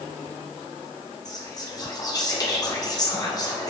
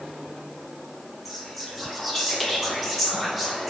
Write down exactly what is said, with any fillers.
It's just getting crazy.